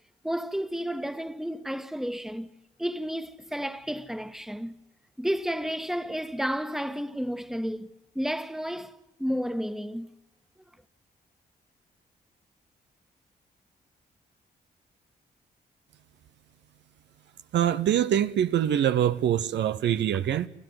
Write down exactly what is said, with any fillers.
Posting zero doesn't mean isolation, it means selective connection. This generation is downsizing emotionally. Less noise, more meaning. Uh, do you think people will ever post uh, freely again?